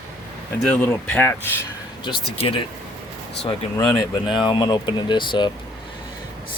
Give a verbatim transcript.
I did a little patch just to get it so I can run it, but now I'm gonna open this up,